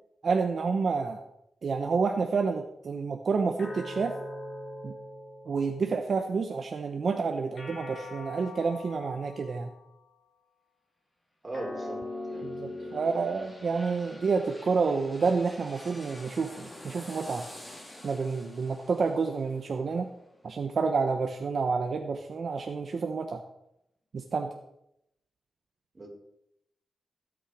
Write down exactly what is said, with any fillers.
قال إن هم يعني هو إحنا فعلا الكرة المفروض تتشاف ويدفع فيها فلوس عشان المتعة اللي بتقدمها برشلونة، قال كلام فيما معناه كده يعني. اه بالظبط يعني. بالظبط. ف- يعني ديت الكرة، وده اللي احنا المفروض نشوفه، نشوف متعة. احنا بن- بنقتطع جزء من شغلنا عشان نتفرج على برشلونة أو على غير برشلونة عشان نشوف المتعة، نستمتع.